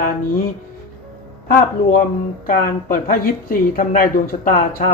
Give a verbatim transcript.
ตานี้ภาพรวมการเปิดไพ่ยิปซีทำนายดวงชะตาชาว